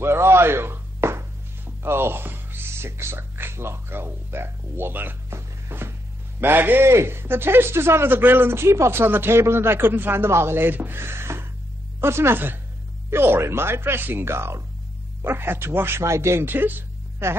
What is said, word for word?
Where are you? Oh, six o'clock. Oh, that woman. Maggie? The toast is under the grill and the teapot's on the table and I couldn't find the marmalade. What's the matter? You're in my dressing gown. Well, I had to wash my dainties.